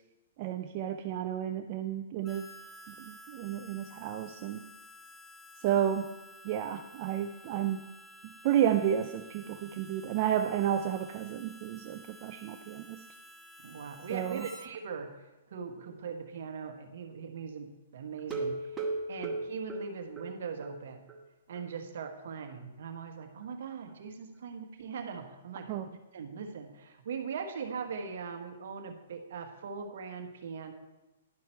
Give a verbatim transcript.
and he had a piano in in in, a, in, in his house, and so yeah, I I'm pretty envious of people who can do that. And I have and I also have a cousin who's a professional pianist. Wow, we, so, had, we had a neighbor who who played the piano. He, he he's amazing, and he would leave his windows open and just start playing. And I'm always like, oh my God, Jason's playing the piano. I'm like, oh, listen, listen. We we actually have a um, we own a, big, a full grand piano